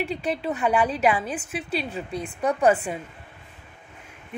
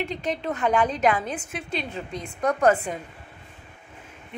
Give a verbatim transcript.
Ticket to Halali Dam is fifteen rupees per person.